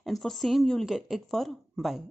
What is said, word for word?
and for same you will get it for by.